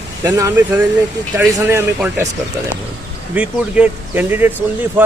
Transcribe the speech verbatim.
तेन्ना आमी ठरयल्लें की चाळीसांनी आमी कॉन्टेस्ट करतले म्हणून we could gate candidates only for